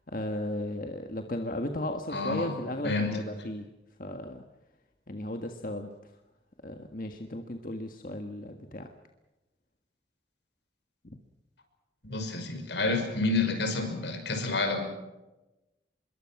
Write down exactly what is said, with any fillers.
أه لو كان رقبتها أقصر شوية في اه الأغلب كان هيبقى فهمتك. فيه ف يعني هو ده السبب. أه ماشي، انت ممكن تقولي السؤال بتاعك. بص يا سيدي، عارف مين اللي كسب كأس العالم